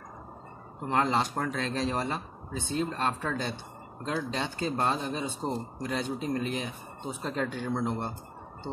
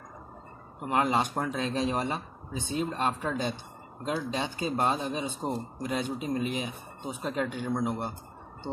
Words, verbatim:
तो हमारा last point रह गया ये वाला, रिसीव्ड आफ्टर डेथ। अगर डेथ के बाद अगर उसको ग्रेजुइटी मिली है तो उसका क्या ट्रीटमेंट होगा।